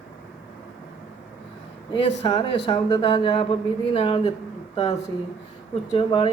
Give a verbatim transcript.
ਇਹ ਸਾਰੇ ਸ਼ਬਦ ਦਾ ਜਾਪ ਵਿਧੀ ਨਾਲ ਦਿੱਤਾ ਸੀ। ਉੱਚ ਵਾਲੇ